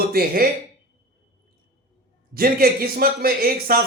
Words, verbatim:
होते हैं जिनके किस्मत में एक साथ